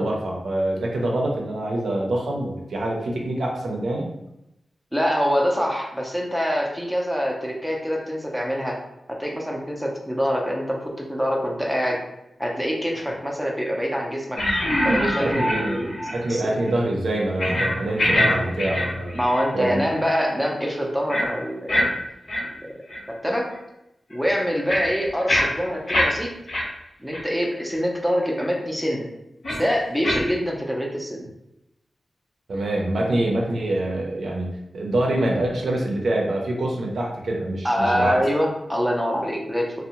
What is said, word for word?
برفع، فده كده غلط ان انا عايز اضخم. في حاجه في تكنيك احسن من ده يعني؟ لا هو ده صح، بس انت في كذا تريكات كده بتنسى تعملها. هتلاقيك مثلا بتنسى تثني ظهرك، لان انت المفروض تثني ظهرك وانت قاعد. هتلاقيك كتفك مثلا بيبقى بعيد عن جسمك، فده بيخلي ال... هتني هتني هتني ظهري ازاي؟ ما ما ما انامش بقى على البتاع ما ولا هو انت ولا نام بقى، نام افرد ظهرك على ال- مكتبك، واعمل بقى ايه، قرص في ظهرك كده بسيط، ان انت ايه، بحيث ان انت ظهرك يبقى متني سنه. ده بيفرق جدا في تمرينة السن. تمام. متني متني آه، يعني ظهري ما يبقاش لابس البتاع، يبقى في قوس من تحت كده، مش مش العكس. ايوه الله ينور عليك، زي الفل.